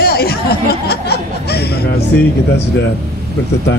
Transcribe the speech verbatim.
Terima kasih, kita sudah bertetangga.